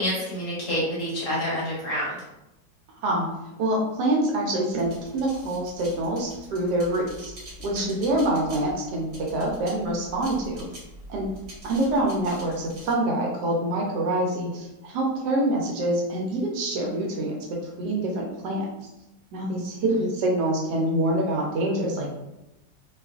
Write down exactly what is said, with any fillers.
plants communicate with each other underground? Ah, well, plants actually send chemical signals through their roots, which nearby plants can pick up and respond to. And underground networks of fungi called mycorrhizae help carry messages and even share nutrients between different plants. Now, these hidden signals can warn about dangers like